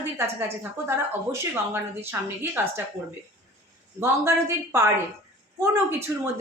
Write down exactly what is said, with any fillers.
নদীর কাছাকাছি থাকো তারা অবশ্যই গঙ্গা নদীর সামনে গিয়ে কাজটা করবে। গঙ্গা নদীর পাড়ে কোনো কিছুর মধ্যে